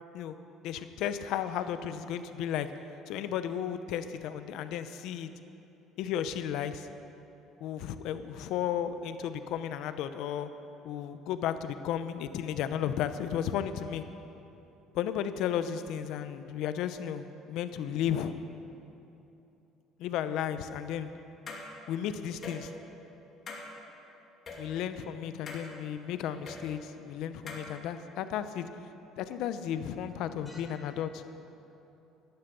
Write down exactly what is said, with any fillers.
you know, they should test how how the truth is going to be like. So anybody who would test it and, and then see it, if he or she likes, will, f- uh, will fall into becoming an adult or will go back to becoming a teenager and all of that. So it was funny to me. But nobody tell us these things, and we are just you know meant to live live our lives, and then we meet these things. We learn from it, and then we make our mistakes. We learn from it, and that's that, that's it. I think that's the fun part of being an adult.